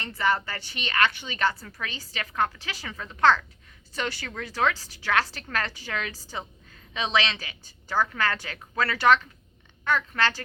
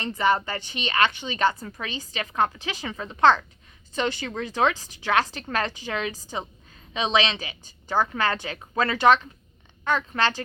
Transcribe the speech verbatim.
finds out that she actually got some pretty stiff competition for the part, so she resorts to drastic measures to, to land it. Dark magic. When her dark, dark magic